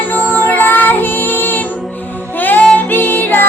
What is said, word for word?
নুরাহিম হে Veera